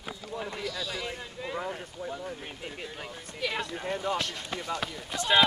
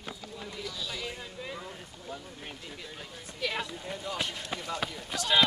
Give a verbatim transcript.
Yeah. Your hand off, you should be about here.